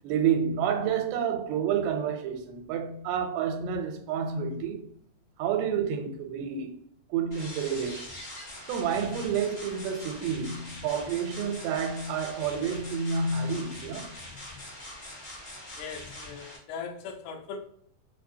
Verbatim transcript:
living, not just a global conversation, but a personal responsibility. How do you think we could encourage it? So mindfulness in the city, populations that are always in a hurry, you know. Yes, uh, that's a thoughtful